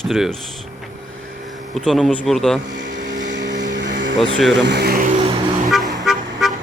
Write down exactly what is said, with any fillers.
Çalıştırıyoruz. Butonumuz burada. Basıyorum.